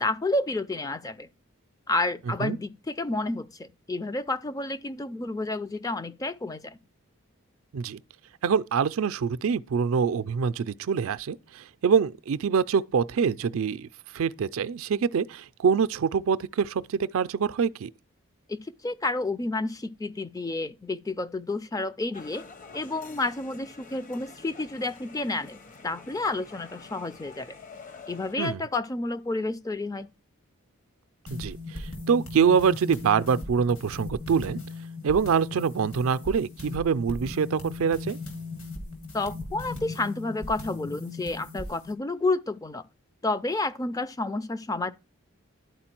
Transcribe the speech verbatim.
তাহলে বিরতি নেওয়া যাবে। আর হু, হু। আবার দিক থেকে মনে হচ্ছে এভাবে কথা বললে কিন্তু ভুল বোঝাবুঝিটা অনেকটাই কমে যায়। জি। এখন আলোচনার শুরুতেই পুরনো অভিমান যদি চলে আসে এবং ইতিবাচক পথে যদি ফিরতে চাই, সেক্ষেত্রে কোনো ছোট পদক্ষেপ সবচাইতে কার্যকর হয় কি? এক্ষেত্রে কারো অভিমান স্বীকৃতি দিয়ে, ব্যক্তিগত দোষারোপ এড়িয়ে এবং মাঝে মধ্যে সুখের কোনো স্মৃতি যদি আপনি টেনে আনেন, তাহলে আলোচনাটা সহজ হয়ে যাবে। এভাবেই হুম, একটা গঠনমূলক পরিবেশ তৈরি হয়। জি। তো কেউ আবার যদি বারবার পুরনো প্রসঙ্গ তুলেন এবং আলোচনা বন্ধ না করে কিভাবে মূল বিষয়ে তখন ফেরা যায়? তখন আপনি শান্তভাবে কথা বলুন যে আপনার কথাগুলো গুরুত্বপূর্ণ, তবে এখনকার সমস্যার সমাধান